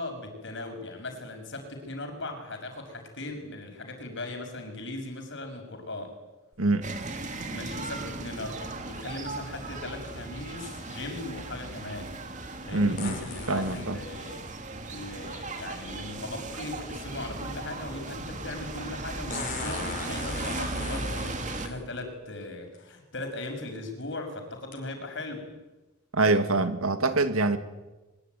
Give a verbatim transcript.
بالتناوب، يعني مثلا سبت اتنين اربع هتاخد حاجتين من الحاجات الباقيه، مثلا انجليزي مثلا وقران. امم ماشي، سبت اتنين اربع خلي مثلا حد ثلاث خميس جيم وحاجه كمان، يعني امم بحيث ان الواحد فاهمك اه. يعني المتبقي تقسمه على كل حاجه، ويبقى انت بتعمل كل حاجه ثلاث ثلاث ايام في الاسبوع، فالتقدم هيبقى حلو. ايوه فاهم، اعتقد يعني